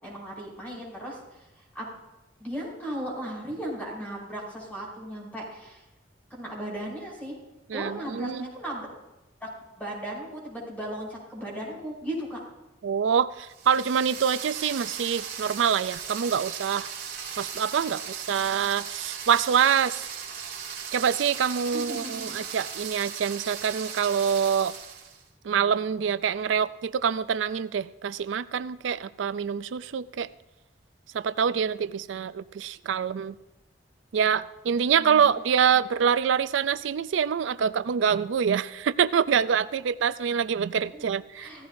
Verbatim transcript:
emang lari main. Terus ap, dia kalau lari ya nggak nabrak sesuatu nyampe kena badannya sih. Dia hmm. nabraknya itu nabrak badanku, tiba-tiba loncat ke badanku gitu Kak. Oh, kalau cuman itu aja sih masih normal lah ya. Kamu nggak usah was, apa nggak usah was-was. Coba sih kamu ajak ini aja, misalkan kalau malam dia kayak ngereok gitu, kamu tenangin deh, kasih makan kayak apa, minum susu kayak, siapa tahu dia nanti bisa lebih kalem. Ya intinya kalau dia berlari-lari sana sini sih emang agak-agak mengganggu ya, mengganggu aktivitasmu yang lagi bekerja.